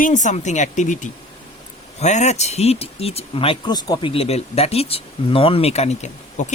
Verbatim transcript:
doing something activity whereas heat is microscopic level, that is non-mechanical. Okay.